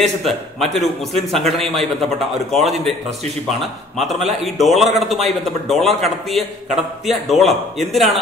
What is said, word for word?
വിദേശത്ത് മറ്റൊരു മുസ്ലിം സംഘടനയുമായി ബന്ധപ്പെട്ട ഒരു കോളേജിന്റെ ട്രസ്റ്റിഷിപ്പാണ്. മാത്രമല്ല ഈ ഡോളർ കടത്തുമായി ബന്ധപ്പെട്ട് ഡോളർ കടത്തിയ കടത്തിയ ഡോളർ എന്തിനാണ്